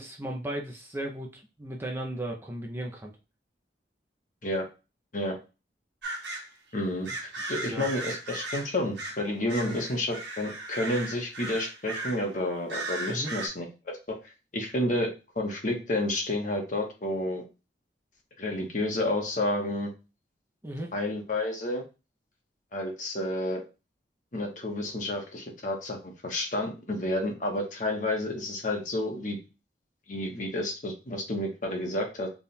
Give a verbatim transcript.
dass man beides sehr gut miteinander kombinieren kann. Ja, ja. Mhm. Ich meine, es, es stimmt schon. Religion und Wissenschaft können, können sich widersprechen, aber, aber müssen es nicht. Weißt du? Ich finde, Konflikte entstehen halt dort, wo religiöse Aussagen Mhm. teilweise als äh, naturwissenschaftliche Tatsachen verstanden werden, aber teilweise ist es halt so, wie, wie, wie das, was was du mir gerade gesagt hast.